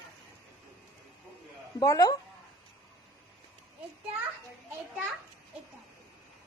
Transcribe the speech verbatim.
বলো এটা এটা এটা